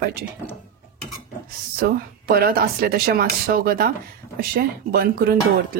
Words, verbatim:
पाहिजे. सो परत आसले तशें मातसो वगत अशें बंद करून दवरतलें.